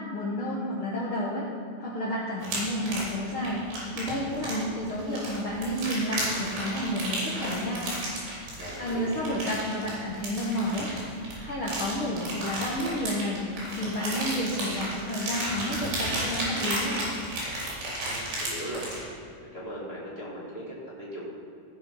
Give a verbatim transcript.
buồn nôn hoặc là đau đầu ấy, hoặc là bạn cảm thấy mệt mỏi kéo dài, thì đây cũng là những cái dấu hiệu mà bạn nên dừng lại để khám phòng một người sức khỏe nha. À, nếu sau buổi tập mà bạn cảm thấy mệt mỏi ấy, hay là khó ngủ hoặc là đau nhức người này, thì bạn nên điều chỉnh lại thời gian khám hết buổi tập cho nó hợp lý. Hiểu rồi. Cảm ơn bạn đã cho mình biết cách tập thể dục.